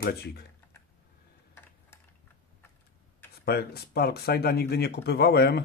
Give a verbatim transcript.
flecik. Z Parkside'a nigdy nie kupywałem,